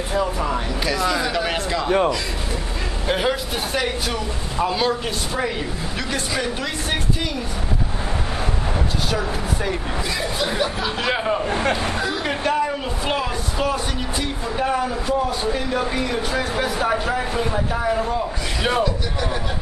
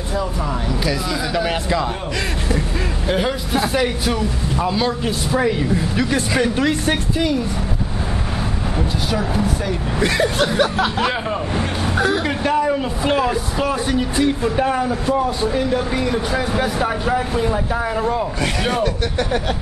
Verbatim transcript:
It's hell time, because he's a dumbass guy. Yo, it hurts to say to, I'll murk and spray you. You can spend three sixteens, but your shirt can save you. Yo. You can die on the floor, flossing your teeth, or die on the cross, or end up being a transvestite drag queen like Diana Ross. Yo.